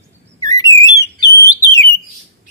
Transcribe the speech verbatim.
(no speech)